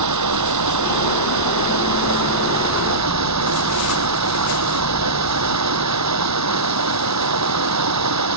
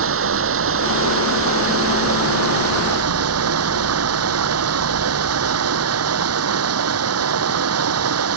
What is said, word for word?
(no speech)